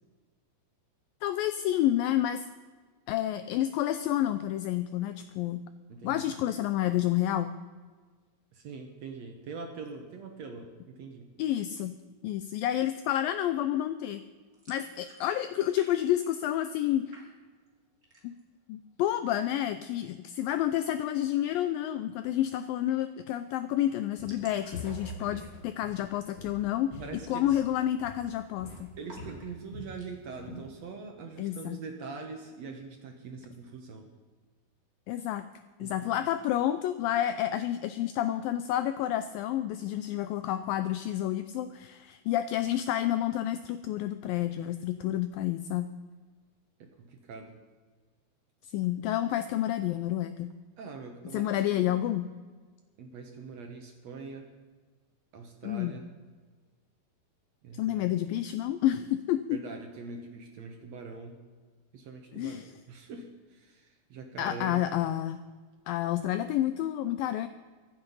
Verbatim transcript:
Talvez sim, né? Mas é, eles colecionam, por exemplo, né? Tipo, igual a gente Entendi. coleciona moeda de um real. Sim, entendi. Tem um apelo, tem um apelo, entendi. Isso, isso. E aí eles falaram, ah, não, vamos manter. Mas é, olha o tipo de discussão assim, boba, né? Que, que se vai manter setas de dinheiro ou não. Enquanto a gente tá falando, que eu tava comentando, né? Sobre bet, se a gente pode ter casa de aposta aqui ou não, e Parece que como eles, regulamentar a casa de aposta. eles têm, têm tudo já ajeitado, então só ajustando os Exato. detalhes e a gente tá aqui nessa confusão. Exato, exato. Lá tá pronto, lá é, é- a gente, a gente tá montando só a decoração, decidindo se a gente vai colocar o quadro X ou Y. E aqui a gente tá ainda montando a estrutura do prédio, a estrutura do país, sabe? É complicado. Sim, então é um país que eu moraria, Noruega. Ah, meu, eu Você tava moraria em pensando algum? um país que eu moraria, Espanha, Austrália. Hum. Ia Você não tem ser. medo de bicho, não? Verdade, eu tenho medo de bicho, tenho medo de tubarão, principalmente tubarão. A, a, Jacaré. a, a Austrália tem muito, muita aranha.